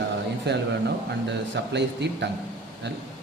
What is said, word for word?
uh, inferior vena and uh, supplies the tongue.